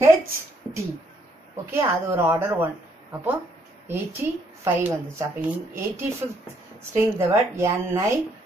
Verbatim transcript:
H T. Okay, அது ஒரு order one. அப்போ eighty-five வந்துச்சு. அப்போ in eighty-fifth string the word N I